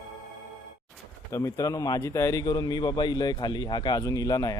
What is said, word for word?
तर मित्रांनो माझी तयारी करून मी बाबा इलय खाली, हा काय अजून इला नाही.